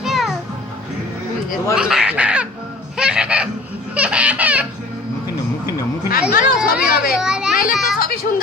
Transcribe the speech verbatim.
মুখে না মুখে না মুখে না সবই হবে নাইলে তো সবই সুন্দর